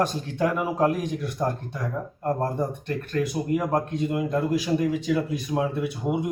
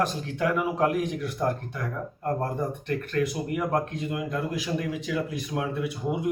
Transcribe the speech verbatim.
ਹਾਸਲ ਕੀਤਾ। ਇਹਨਾਂ ਨੂੰ ਕੱਲ੍ਹ ਹੀ ਗ੍ਰਿਫਤਾਰ ਕੀਤਾ ਹੈਗਾ। ਆ ਵਾਰਦਾਤ ਟੇਕ ਟ੍ਰੇਸ ਹੋ ਗਈ ਆ। ਬਾਕੀ ਜਦੋਂ ਇੰਟਰੋਗੇਸ਼ਨ ਦੇ ਵਿੱਚ ਜਿਹੜਾ ਪੁਲਿਸ ਰਿਮਾਂਡ ਦੇ ਵਿੱਚ ਹੋਰ ਵੀ